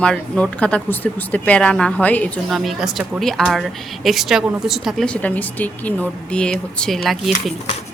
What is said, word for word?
আমার নোট খাতা খুঁজতে খুঁজতে প্যারা না হয়, এজন্য আমি এই কাজটা করি। আর এক্সট্রা কোনো কিছু থাকলে সেটা আমি স্টিকি নোট দিয়ে হচ্ছে লাগিয়ে ফেলি।